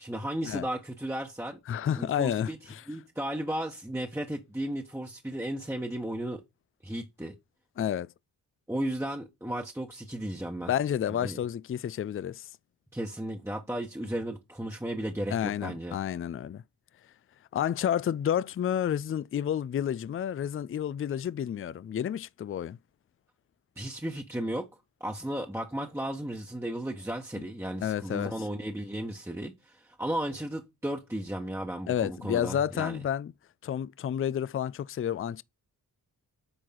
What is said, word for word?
Şimdi hangisi He. daha kötü dersen Need for Aynen. Speed Heat galiba nefret ettiğim Need for Speed'in en sevmediğim oyunu Heat'ti. Evet. O yüzden Watch Dogs iki diyeceğim ben. Bence de Watch Hani Dogs ikiyi seçebiliriz. kesinlikle. Hatta hiç üzerine konuşmaya bile gerek yok Aynen. bence. Aynen öyle. Uncharted dört mü? Resident Evil Village mı? Resident Evil Village'ı bilmiyorum. Yeni mi çıktı bu oyun? Hiçbir fikrim yok. Aslında bakmak lazım. Resident Evil da güzel seri. Yani Evet, sıkıldığın zaman evet. oynayabileceğim seri. Ama Uncharted dört diyeceğim ya ben bu, bu Evet. Ya konuda. zaten Yani ben Tom, Tomb Raider'ı falan çok seviyorum.